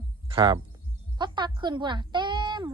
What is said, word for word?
ครับพอตักขึ้นพุ่นน่ะเต็ม